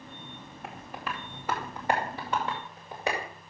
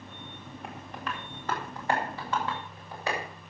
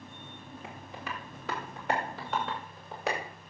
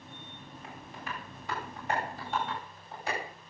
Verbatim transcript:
(no speech)